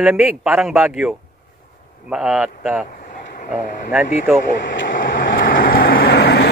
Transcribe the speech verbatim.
Lamig, parang Baguio. At uh, uh, nandito ako.